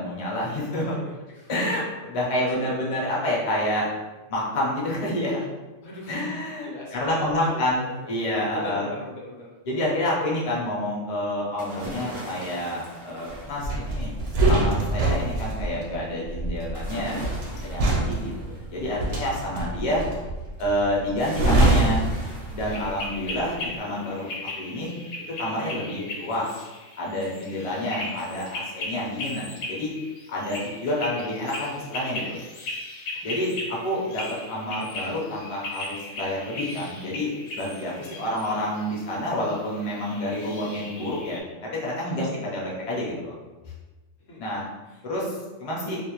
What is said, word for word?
mau nyala gitu. Udah kayak bener-bener apa ya, kayak makam gitu kali ya. Waduh, iya sih. Karena pengap kan, iya, Bener heeh. bener bener bener. Jadi akhirnya aku ini kan ngomong ke owner-nya kayak, eee, "Mas ini kamar saya ini kan kayak nggak ada jendelanya, saya mati," gitu. Jadi akhirnya sama dia, eee, diganti kamarnya dan alhamdulillah di kamar baru aku ini, itu kamarnya lebih luas, ada jendelanya, ada A C-nya dingin nanti. Jadi ada juga kan lebih enak kan istilahnya gitu. Jadi aku dapat kamar baru tanpa harus bayar lebih kan. Jadi bagi aku sih orang-orang di sana walaupun memang dari rumahnya buruk ya, tapi ternyata enggak sih pada baik-baik aja gitu loh. Nah, terus gimana sih